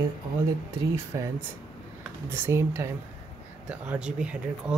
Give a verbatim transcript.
all the three fans at the same time. The R G B header also